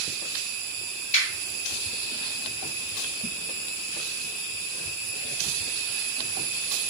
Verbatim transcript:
(no speech)